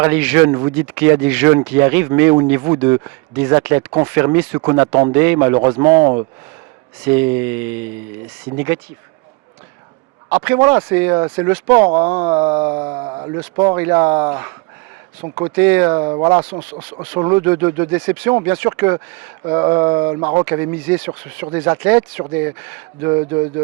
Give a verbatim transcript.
Les jeunes, vous dites qu'il y a des jeunes qui arrivent, mais au niveau de, des athlètes confirmés, ceux qu'on attendait, malheureusement, c'est négatif. Après voilà, c'est le sport. Hein. Le sport, il a son côté, euh, voilà, son, son, son lot de, de, de déception. Bien sûr que euh, le Maroc avait misé sur, sur des athlètes, sur des... De, de, de